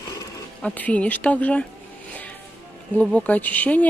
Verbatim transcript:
от финиш также. Глубокое очищение.